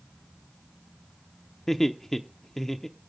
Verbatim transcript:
(no speech)